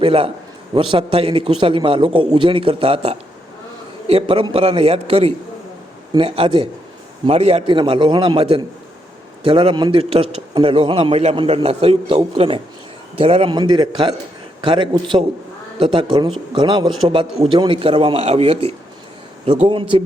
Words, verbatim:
પહેલાં વરસાદ થાય એની ખુશાલીમાં લોકો ઉજવણી કરતા હતા. એ પરંપરાને યાદ કરી ને આજે માળી આટીનામાં લોહાણા મહાજન જલારામ મંદિર ટ્રસ્ટ અને લોહાણા મહિલા મંડળના સંયુક્ત ઉપક્રમે જલારામ મંદિરે ખા ખારેક ઉત્સવ તથા ઘણું ઘણા વર્ષો બાદ ઉજવણી કરવામાં આવી હતી. રઘુવંશી